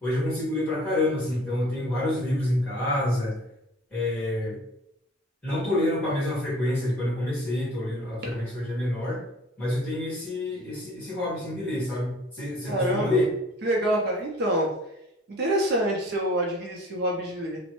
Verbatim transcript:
Hoje eu consigo ler pra caramba, assim, então eu tenho vários livros em casa, é, não tô lendo com a mesma frequência de quando eu comecei, tô lendo, a frequência hoje é menor, mas eu tenho esse, esse, esse hobby, assim, de ler, sabe? Você, você costuma Caramba, ler? que legal, cara. Então, interessante se eu adquirir esse hobby de ler.